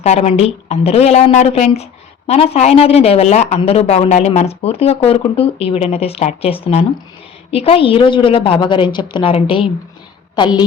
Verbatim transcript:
నమస్కారం అండి. అందరూ ఎలా ఉన్నారు ఫ్రెండ్స్? మన సాయినాథుని దయ వల్ల అందరూ బాగుండాలని మనస్ఫూర్తిగా కోరుకుంటూ ఈ వీడియోని అయితే స్టార్ట్ చేస్తున్నాను. ఇక ఈరోజు వీడియోలో బాబాగారు ఏం చెప్తున్నారంటే, తల్లి